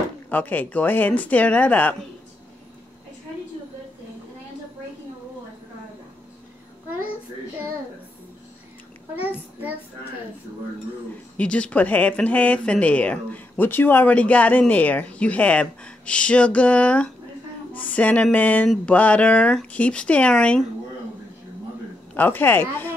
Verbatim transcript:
Okay, go ahead and stir that up. I tried to do a good thing, and I ended up breaking a rule I forgot about. What is this? What does this taste? You just put half and half in there. What you already got in there, you have sugar, cinnamon, butter. Keep stirring. Okay.